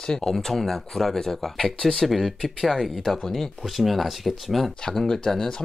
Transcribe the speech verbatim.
같이 엄청난 구라 베젤과 백칠십일 피피아이이다 보니 보시면 아시겠지만 작은 글자는